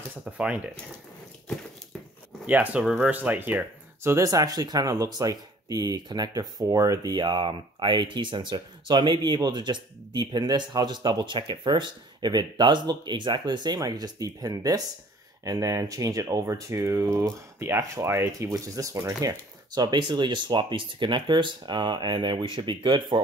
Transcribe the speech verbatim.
just have to find it. Yeah, so reverse light here. So this actually kind of looks like the connector for the um, I A T sensor. So I may be able to just depin this. I'll just double check it first. If it does look exactly the same, I can just depin this and then change it over to the actual I A T, which is this one right here. So I'll basically just swap these two connectors uh, and then we should be good for